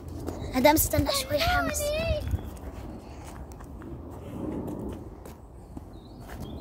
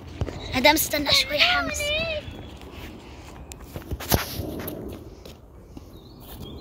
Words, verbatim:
هذا مستنى شوي حمص.